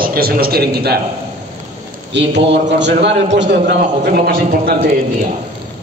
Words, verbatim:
que se nos quieren quitar, y por conservar el puesto de trabajo, que es lo más importante hoy en día.